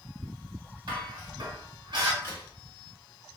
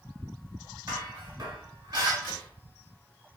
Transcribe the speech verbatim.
(no speech)